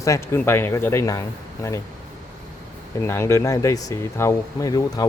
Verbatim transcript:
แทรกขึ้นไปเนี่ยก็จะได้หนังนั่นเองเป็นหนังเดินได้ได้สีเทาไม่รู้เทา